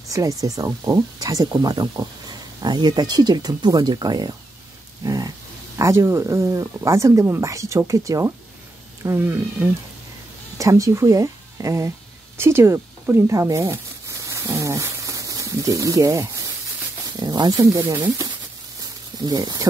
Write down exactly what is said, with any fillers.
슬라이스해서 얹고 자색 고맛 얹고 아, 여기다 치즈를 듬뿍 얹을 거예요. 아, 아주 어, 완성되면 맛이 좋겠죠. 음, 음, 잠시 후에 에, 치즈 뿌린 다음에 에, 이제 이게 완성되면은 이제 저